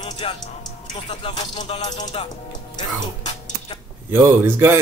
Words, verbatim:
Yo, this guy